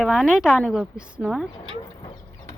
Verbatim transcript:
వానే tonic పంపిస్తున్నావా?